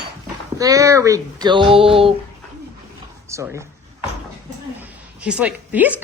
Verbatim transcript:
There we go. Sorry. He's like, these